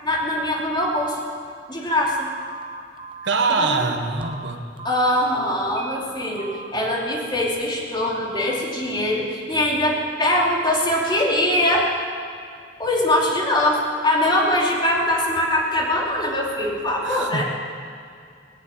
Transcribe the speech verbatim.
na, na minha, no meu bolso, de graça. Caramba! Aham, uhum, meu filho. Ela me fez o estorno desse dinheiro e ainda pergunta se eu queria o esmalte de novo. É a mesma coisa de perguntar se o macaco quer banana, meu filho. Por favor, né?